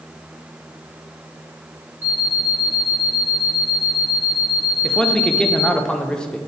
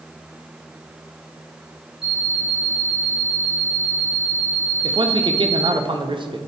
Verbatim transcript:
If once we could get them out upon the risk of